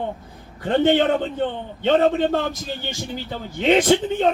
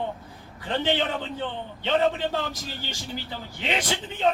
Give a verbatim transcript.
그런데 여러분요, 여러분의 마음속에 예수님이 있다면 예수님이